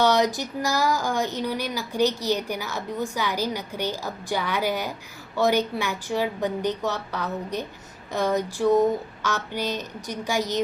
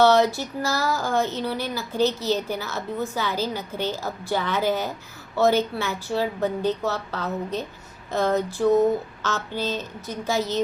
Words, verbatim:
जितना इन्होंने नखरे किए थे ना, अभी वो सारे नखरे अब जा रहे हैं और एक मैच्योर बंदे को आप पाओगे जो आपने जिनका ये